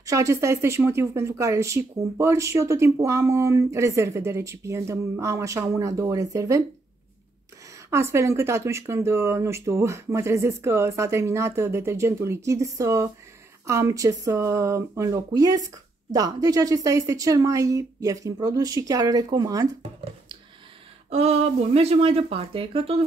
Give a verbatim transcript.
Și acesta este și motivul pentru care îl și cumpăr și eu tot timpul am rezerve de recipient, am așa una, două rezerve. Astfel încât atunci când, nu știu, mă trezesc că s-a terminat detergentul lichid să am ce să înlocuiesc. Da, deci acesta este cel mai ieftin produs și chiar îl recomand. Bun, mergem mai departe, că tot